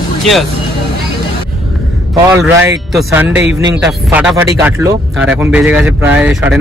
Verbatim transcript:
Cheers. All right, তো Sunday ইভিনিংটা ফাটাফাটি কাটলো আর এখন বেজে গেছে প্রায় সাড়ে